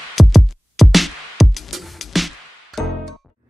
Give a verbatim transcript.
(no speech)